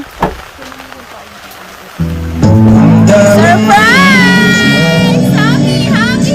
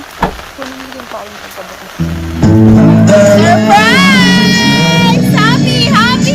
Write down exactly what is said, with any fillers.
Kunin yung pain ng tabi.